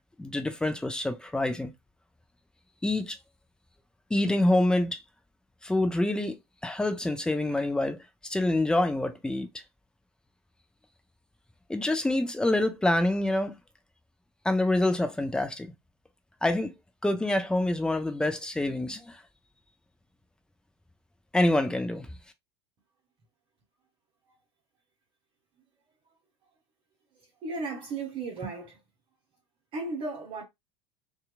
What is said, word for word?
The difference was surprising. Each eating homemade food really helps in saving money while still enjoying what we eat. It just needs a little planning, you know, and the results are fantastic. I think cooking at home is one of the best savings anyone can do. You're absolutely right. And the what